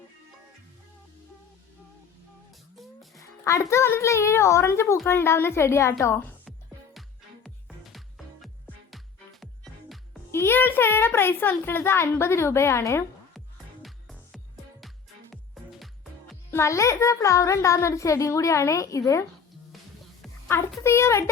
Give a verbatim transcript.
അടുത്ത വന്നിട്ടുള്ള ഈ ഓറഞ്ച് പൂക്കൾ ഉണ്ടാവുന്ന ചെടിയാട്ടോ. ഈ ഒരു ചെടിയുടെ പ്രൈസ് വന്നിട്ടുള്ളത് അൻപത് രൂപയാണ്. നല്ല ഫ്ലവർ ഉണ്ടാകുന്ന ഒരു ചെടിയും കൂടിയാണ് ഇത്. അടുത്തത് ഈ റെഡ്